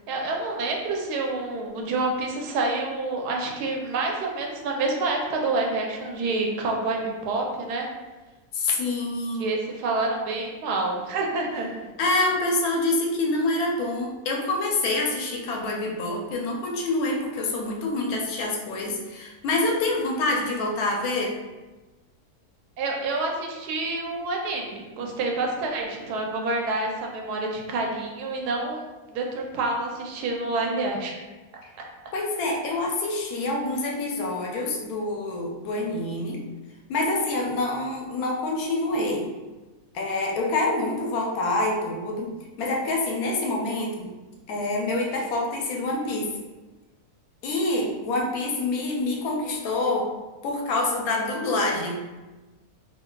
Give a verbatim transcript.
Eu, eu não lembro se o, o de One Piece saiu, acho que mais ou menos na mesma época do live action de Cowboy Bebop, né? Que Sim. esse falaram bem mal. É, o pessoal disse que não era bom. Eu comecei a assistir Cowboy Bebop, eu não continuei porque eu sou muito ruim de assistir as coisas, mas eu tenho vontade de voltar a ver. Eu, eu assisti o anime, gostei bastante, então eu vou guardar essa memória de carinho e não deturpá-la assistindo o live action. Pois é, eu assisti alguns episódios do, do anime, mas assim, eu não, não continuei. É, eu quero muito voltar e tudo, mas é porque assim, nesse momento, é, meu hiperfoco tem sido One Piece. E One Piece me, me conquistou por causa da dublagem.